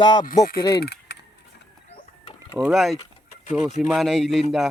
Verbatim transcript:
sa Bokirin. Alright. So si Manay Linda